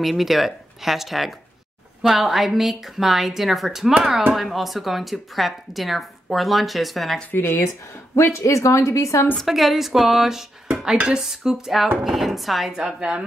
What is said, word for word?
Made me do it. Hashtag. While I make my dinner for tomorrow, I'm also going to prep dinner or lunches for the next few days, which is going to be some spaghetti squash. I just scooped out the insides of them.